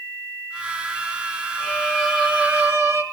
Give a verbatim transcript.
(no speech)